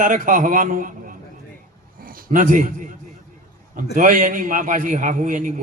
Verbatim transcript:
તારે ખાવાનું નથી. જોઈ એની માં પાછી હાહુ એની